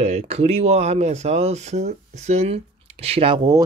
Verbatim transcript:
그리워하면서 쓴, 쓴 시라고